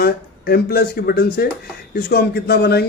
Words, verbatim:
M plus के button से इसको हम कितना बनाएंगे